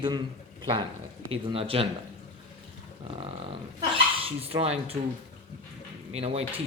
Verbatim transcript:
hidden plan, a hidden agenda. Uh, she's trying to, in a way, teach